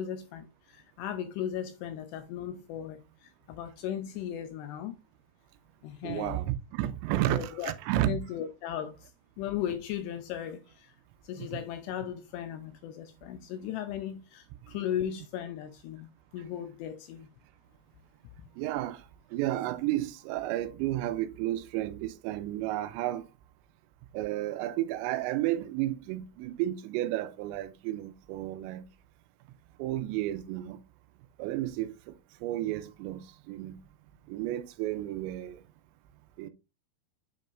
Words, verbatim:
Closest friend. I have a closest friend that I've known for about twenty years now. Wow. Uh-huh. So yeah, since we were child, when we were children, sorry. So she's like my childhood friend and my closest friend. So do you have any close friend that you know you hold dear to you? Yeah, yeah, at least I do have a close friend this time. You know, I have, uh, I think I, I met, we've, been- we've been together for like, you know, for like four years now. But let me say four, four years plus, you know. We met when we were